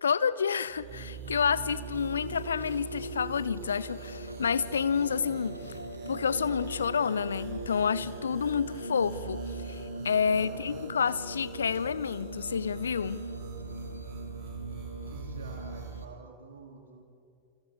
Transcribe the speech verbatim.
todo dia que eu assisto um entra pra minha lista de favoritos, acho. Mas tem uns assim, porque eu sou muito chorona, né? Então eu acho tudo muito fofo. É, tem um que eu assisti que é Elemento, você já viu?